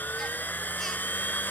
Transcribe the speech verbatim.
(no speech)